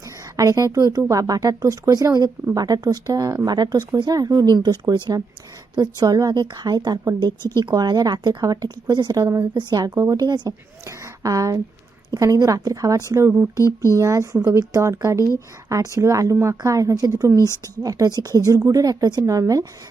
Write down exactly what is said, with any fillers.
আর এখানে একটু একটু বাটার টোস্ট করেছিলাম, ওই যে বাটার টোস্টটা বাটার টোস্ট করেছিলাম আর একটু ডিম টোস্ট করেছিলাম। তো চলো আগে খাই, তারপর দেখছি কি করা যায়, রাতের খাবারটা কী করেছে সেটাও তোমাদের সাথে শেয়ার করবো, ঠিক আছে। আর এখানে কিন্তু রাতের খাবার ছিল রুটি, পেঁয়াজ, ফুলকপির তরকারি, আর ছিল আলু মাখা, আর এখানে হচ্ছে দুটো মিষ্টি, একটা হচ্ছে খেজুর গুড়ের, একটা হচ্ছে নর্মাল